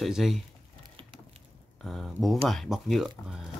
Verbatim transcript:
sợi dây, uh, bố vải bọc nhựa và